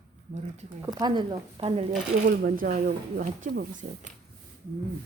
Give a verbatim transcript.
뭐를 찍어요? 그 바늘로 바늘 이걸 먼저 요 요 한 찝어 보세요. 음.